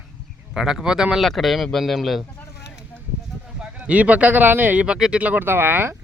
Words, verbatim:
పడకపోతే మళ్ళీ అక్కడ ఏమి ఇబ్బంది ఏం లేదు. ఈ పక్కకు రాని, ఈ పక్క ఇట్లా కొడతావా?